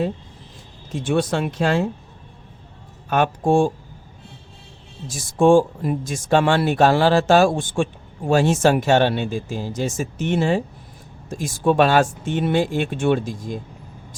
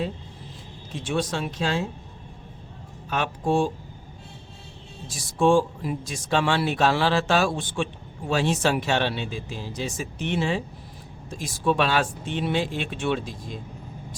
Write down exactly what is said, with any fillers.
कि जो संख्याएं आपको जिसको जिसका मान निकालना रहता है उसको वही संख्या रहने देते हैं। जैसे तीन है तो इसको बढ़ा तीन में एक जोड़ दीजिए,